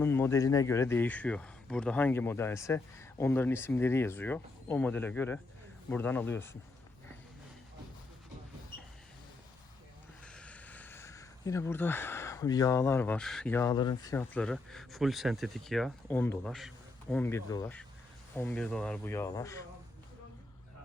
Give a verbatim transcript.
modeline göre değişiyor. Burada hangi modelse onların isimleri yazıyor. O modele göre buradan alıyorsun. Yine burada yağlar var. Yağların fiyatları full sentetik yağ on dolar, on bir dolar. on bir dolar bu yağlar.